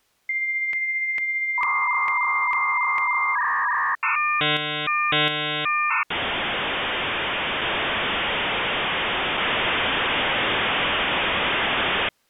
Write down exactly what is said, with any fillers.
(no speech)